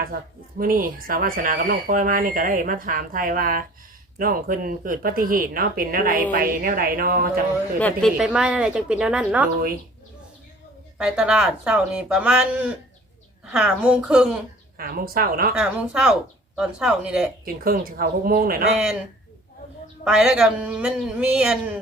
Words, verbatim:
มื้อนี้สาววาสนากับน้องพลอยมานี่ก็ได้มาถามไทยว่าน้องเพิ่นเกิดอุบัติเหตุเนาะเป็นแนวใดไปแนวใดเนาะจังเกิดอุบัติเหตุแบบเป็นไปมาแนวใดจังเป็นแนวนั้นเนาะโดยไปตลาดเช้านี่ประมาณห้าโมงครึ่ง ห้าโมงเช้าเนาะห้าโมงเช้าตอนเช้านี่แหละจนครึ่งถึงเข้าหกโมงน่ะเนาะแม่นไปแล้วกันมันมีอัน